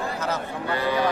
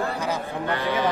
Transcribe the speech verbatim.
খারাপ